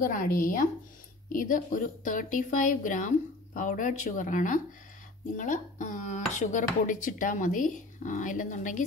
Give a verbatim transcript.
Sugar add ചെയ്യാം. ഇത് ഒരു തേർട്ടി ഫൈവ് ഗ്രാം പൗഡേർഡ് ഷുഗറാണ്. നിങ്ങൾ ഷുഗർ പൊടിച്ചിട്ടാൽ മതി, ഇല്ലെന്നുണ്ടെങ്കിൽ